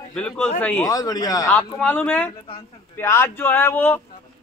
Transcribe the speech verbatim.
बिल्कुल सही है। बहुत बढ़िया। आपको मालूम है प्याज जो है वो